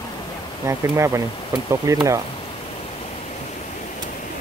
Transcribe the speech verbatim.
ย่างขึ้นเมื่อป่ะนี่ฝนตกลิ้นแล้ว